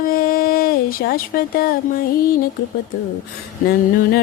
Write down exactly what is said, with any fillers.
శాశ్వతమైన కృపతో నన్ను